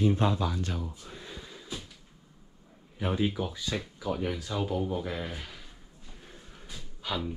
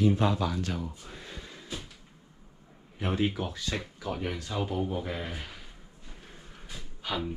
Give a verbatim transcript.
天花板就有啲各式各樣修補過嘅痕。